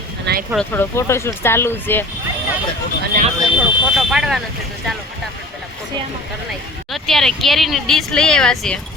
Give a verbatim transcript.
અને અહીં થોડો થોડો ફોટોશૂટ ચાલુ છે અને આપણે થોડો ફોટો પાડવાનો છે તો ચાલો ફટાફટ પેલા ફોટો કરી નાખીએ. અત્યારે કેરીની ડીશ લઈ આવ્યા છે